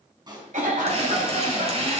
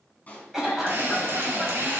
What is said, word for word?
(no speech)